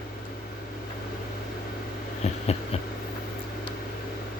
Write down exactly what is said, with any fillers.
(no speech)